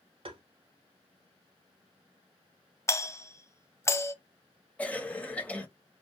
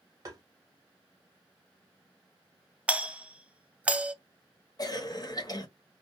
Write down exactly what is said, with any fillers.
(no speech)